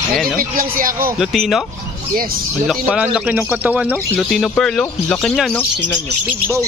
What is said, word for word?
Nagipit lang siya ako. Lutino? Yes. Ang laki, parang laki ng katawan, no? Lutino pearl, oh. Laki niya, no? Tingnan nyo. Big bone.